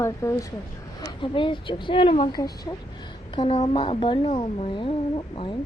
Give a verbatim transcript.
Arkadaşlar hepinizi çok seviyorum arkadaşlar. Kanalıma abone olmayı unutmayın.